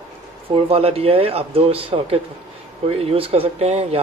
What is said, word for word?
Four वाला दिया है, आप दो सॉकेट को यूज़ कर सकते हैं।